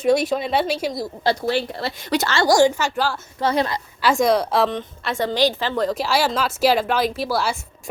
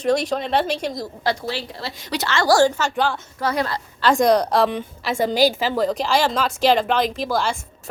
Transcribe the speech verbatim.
really short, and let's make him a twink, which I will in fact draw draw him as a um as a maid femboy. Okay, I am not scared of drawing people as